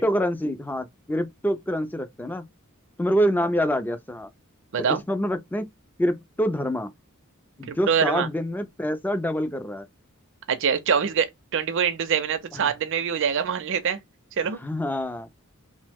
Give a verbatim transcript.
Crypto currency, हाँ crypto currency रखते हैं ना, तो मेरे को एक नाम याद आ गया इससे, हाँ। तो बताओ। इसमें अपना रखते हैं क्रिप्टो धर्मा, जो क्रिप्टो सात धर्मा। दिन में पैसा डबल कर रहा है। अच्छा, चौबीस घंटे ट्वेंटी फोर इंटू सेवन है, तो सात दिन में भी हो जाएगा मान लेते हैं। चलो। हाँ,